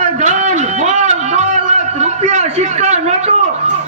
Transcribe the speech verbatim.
ધન મોલ દોલત રૂપિયા સિક્કા નોટો